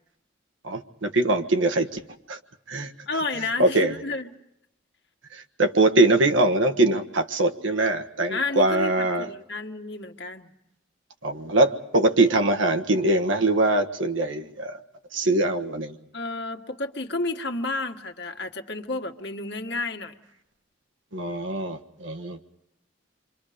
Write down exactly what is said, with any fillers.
อ๋อน้ำพริกอ่องกินกับไข่เจียวอร่อยนะโอเคแต่ปกติน้ำพริกอ่องต้องกินผักสดใช่ไหมแตงกวากันมีเหมือนกันอ๋อแล้วปกติทำอาหารกินเองไหมหรือว่าส่วนใหญ่ซื้อเอาอะไรเออปกติก็มีทำบ้างค่ะแต่อาจจะเป็นพวกแบบเมนูง่ายๆหน่อยอ๋ออ๋อ